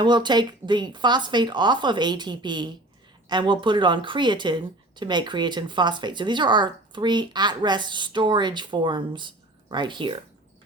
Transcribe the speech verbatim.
We'll take the phosphate off of A T P and we'll put it on creatine to make creatine phosphate. So these are our three at-rest storage forms right here.